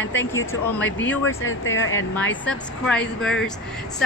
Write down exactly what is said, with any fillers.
And thank you to all my viewers out there and my subscribers.